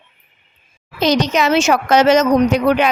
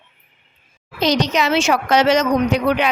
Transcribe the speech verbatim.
এইদিকে আমি সকালবেলা ঘুম থেকে উঠে